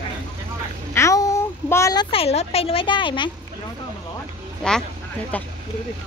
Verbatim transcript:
เอาบอลแล้วใส่รถไปด้วยได้ไหมเหรอนี่จ้ะ